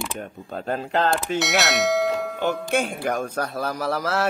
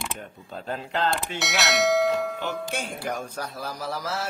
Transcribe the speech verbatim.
di Kabupaten Katingan. Oke, nggak usah lama-lama.